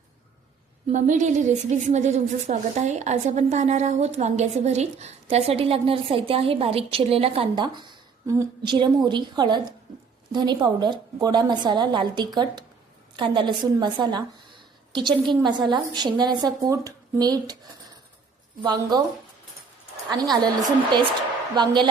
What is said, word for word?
Mummy daily रेसिपीजमध्ये तुमचं स्वागत आहे। आज आपण पाहणार आहोत वांग्याचं भरीत। त्यासाठी लागणारे साहित्य आहे बारीक चिरलेला कांदा, जिरे मोहरी, हळद, धने पावडर, गोडा मसाला, लाल तिखट, कांदा लसूण मसाला, किचन किंग मसाला, शेंगदाण्याचा कूट, मीठ, वांग आणि आलं लसूण पेस्ट। वांग्याला